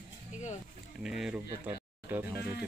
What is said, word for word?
Ini rumput adat hari